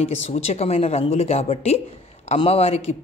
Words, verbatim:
సూచకమైన రంగులు కాబట్టి అమ్మవారికి